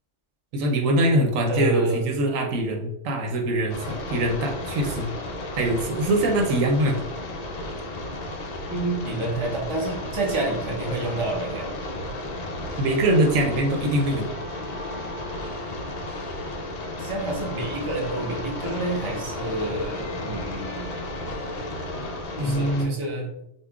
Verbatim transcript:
你说你问到一个很关键的东西，呃，就是它比人大还是比人小？比人大，确实，还有是是像那几样的。嗯，比人还大，但是在家里肯定会用到的呀。每个人的家里面都一定会有。现在是每一个人都有一个呢，还是嗯，不是，就嗯，是